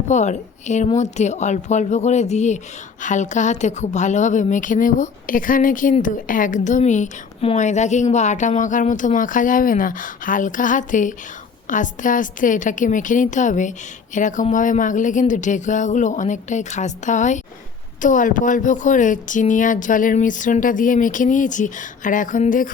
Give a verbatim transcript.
পর এর মধ্যে অল্প অল্প করে দিয়ে হালকা হাতে খুব ভালোভাবে মেখে নেব। এখানে কিন্তু একদমই ময়দা কিংবা আটা মাখার মতো মাখা যাবে না, হালকা হাতে আস্তে আস্তে এটাকে মেখে নিতে হবে। এরকমভাবে মাখলে কিন্তু ঠেকুয়াগুলো অনেকটাই খাস্তা হয়। তো অল্প অল্প করে চিনি আর জলের মিশ্রণটা দিয়ে মেখে নিয়েছি। আর এখন দেখুন